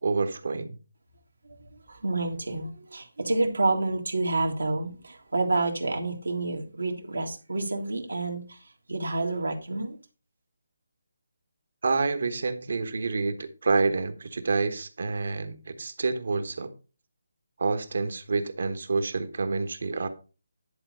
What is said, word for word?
overflowing. Mine too. It's a good problem to have, though. What about you? Anything you've read res- recently and you'd highly recommend? I recently reread Pride and Prejudice and it still holds up. Austen's wit and social commentary are